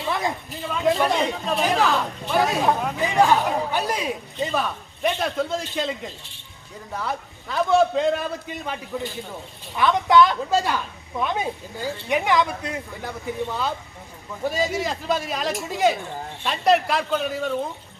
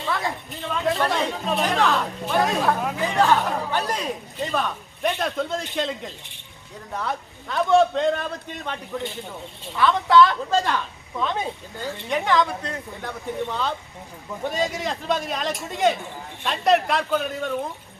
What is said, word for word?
வாங்க நீங்க வாங்க வள்ளி தெய்வா வேண்டா சொல்வதை கேளுங்கள். இருந்தால் நாமோ பேராபத்தில் மாட்டிக்கொண்டிருக்கின்றோம். ஆபத்தா? உண்மைதான் சுவாமி. என்ன ஆபத்து? என்ன ஆபத்து தெரியுமா? உதயகிரி அசுரகிரி ஆலக்குடியே கண்டல் கார்கோடர் இருவரும்